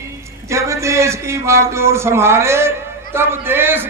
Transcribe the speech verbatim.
जब देश की बागडोर संभाले तब देश